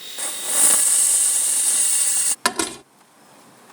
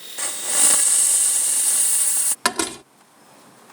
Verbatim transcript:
(no speech)